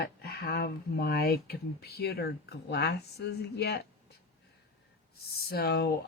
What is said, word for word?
have my computer glasses yet, so